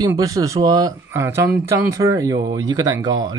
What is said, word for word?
并不是说啊张张村有一个蛋糕，